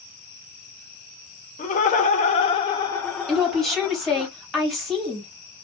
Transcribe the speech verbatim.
And I'll be sure to say, "I seen."